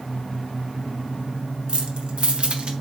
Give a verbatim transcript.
(no speech)